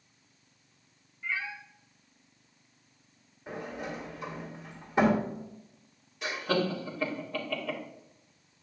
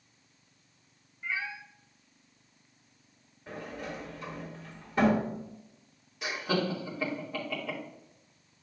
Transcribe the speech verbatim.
(no speech)